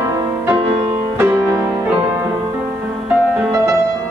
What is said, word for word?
(no speech)